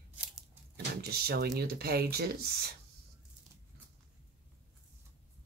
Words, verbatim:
And I'm just showing you the pages.